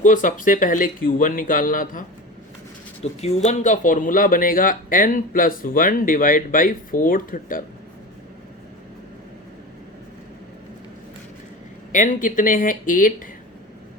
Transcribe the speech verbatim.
को सबसे पहले क्यू वन निकालना था, तो क्यू वन का फॉर्मूला बनेगा n plus one divide by fourth term. n कितने हैं? एट,